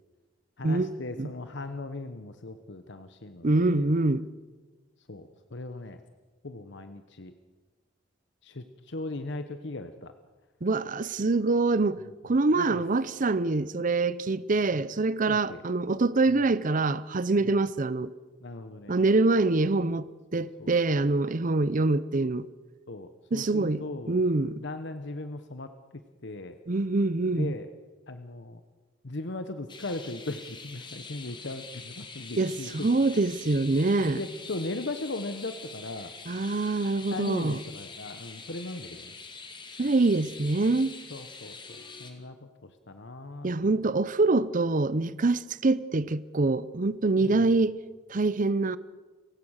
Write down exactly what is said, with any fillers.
話して、その反応を見るのもすごく楽しいのうんで、うん。そう、それをね、ほぼ毎日、出張でいない時がやった。うわあ、すごい。もう、この前、あの、脇さんにそれ聞いて、それかオッケら、あの、一昨日ぐらいから始めてます。あの、ー。なるほどあね。寝る前に絵本持ってっそう。て、あの、絵本読むっていうの。そう、そうするすごい。うと、ん。だんだん自分も染まってきて、うんうんで、あの、自分はちょっと疲れてる時に先に寝ちゃうっていうのがあるんうん。いや、ですけど、そうですよね。で、そう、寝る場所が同じだったから、ああ、なるほさんにで寝てたかど。ら、うん、それなんだけどね。それいいですね。そうそうそう、そんなことをしたいや、な本当お風呂と寝かしつけって結構、本当ぁ。う二大ん。大変な